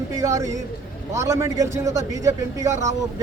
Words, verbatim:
MP గారు parliament గెలిచిన తర్వాత బీజేపీ ఎంపీ గారు రావు